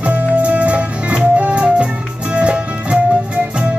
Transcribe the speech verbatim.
(no speech)